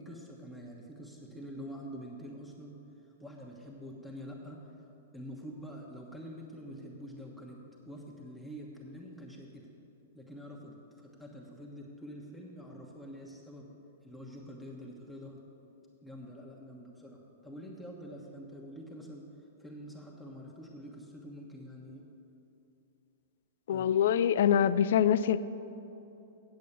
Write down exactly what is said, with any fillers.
قصه كمان، يعني في قصتين اللي هو عنده بنتين اصلا، واحده بتحبه والتانيه لا. المفروض بقى لو كلم بنته اللي ما بتحبوش ده وكانت وافقت اللي هي تكلمه كانش هيتقتل، لكن هي رفضت فاتقتل. ففضلت طول الفيلم يعرفوها اللي هي السبب اللي هو الجوكر ده يفضل يطاردها. جامده، لا لا جامده بصراحه. طب وليه انت ايه افضل الافلام؟ طيب وليك مثلا فيلم مثلا حتى لو ما عرفتوش وليه قصته ممكن يعني. والله انا بالفعل ناسيه